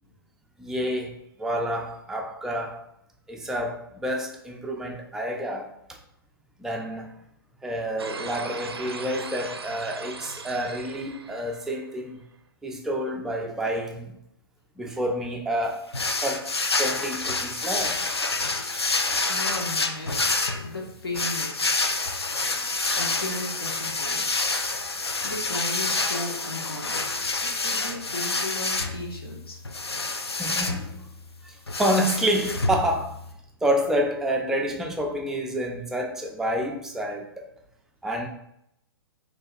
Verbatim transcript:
ये वाला आपका ऐसा बेस्ट इम्प्रूवमेंट आएगा then uh, later when we realize that uh, it's uh, really uh, same thing he's told by buying before me uh, for twenty rupees more. No, man. The pain, continuous sacrifice. The pride is so unconscious. It should be painted on t-shirts. Honestly, thoughts that uh, traditional shopping is in such vibes and and